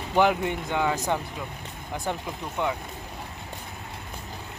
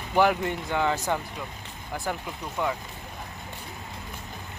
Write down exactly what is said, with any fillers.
Walgreens or Sam's Club. Uh, Sam's Club too far.